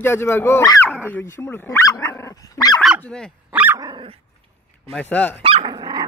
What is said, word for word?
하지 말고 여기 힘을 꽂 힘을 꽂으네. 맛있어.